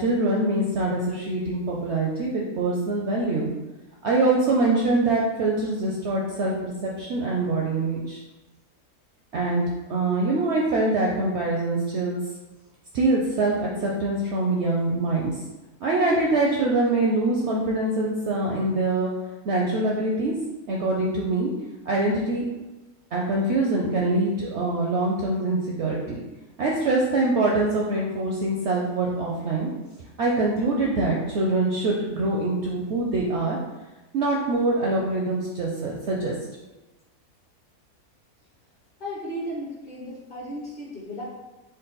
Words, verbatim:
children may start associating popularity with personal value. I also mentioned that filters distort self perception and body image. And uh, you know, I felt that comparison steals, steals self acceptance from young minds. I added that children may lose confidence in, uh, in their natural abilities. According to me, identity and confusion can lead to uh, long term insecurity. I stressed the importance of reinforcing self worth offline. I concluded that children should grow into who they are, not more algorithms just su- suggest. I agree that the phase of identity development